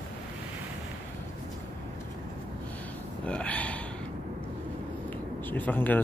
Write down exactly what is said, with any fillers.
See if I can get a